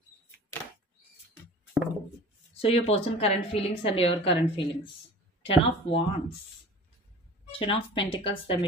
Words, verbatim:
So your person current feelings and your current feelings. Ten of Wands. Ten of Pentacles, the